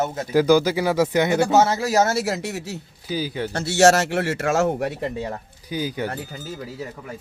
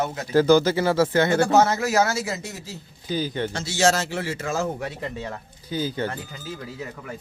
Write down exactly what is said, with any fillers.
ਆਊਗਾ ਤੇ ਦੁੱਧ ਕਿੰਨਾ ਦੱਸਿਆ ਇਹ? ਬਾਰਾਂ ਕਿਲੋ ਗਿਆਰਾਂ ਦੀ ਗਾਰੰਟੀ ਵੀਰ ਜੀ। ਠੀਕ ਹੈ ਜੀ। ਹਾਂਜੀ ਗਿਆਰਾਂ ਕਿਲੋ ਲੀਟਰ ਵਾਲਾ ਹੋਊਗਾ ਜੀ ਕੰਡੇ ਵਾਲਾ। ਠੀਕ ਹੈ ਜੀ। ਹਾਂਜੀ ਠੰਡੀ ਬੜੀ ਜੇ ਵੇਖੋ ਭਲਾਈ